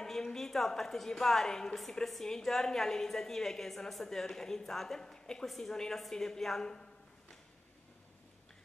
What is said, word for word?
Vi invito a partecipare in questi prossimi giorni alle iniziative che sono state organizzate e questi sono i nostri dépliant.